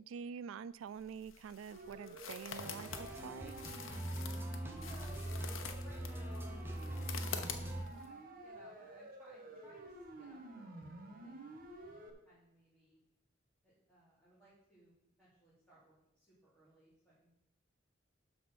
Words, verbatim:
Do you mind telling me kind of what a day in your life looks like? Kind of maybe it, uh, I would like to potentially start working super early so I can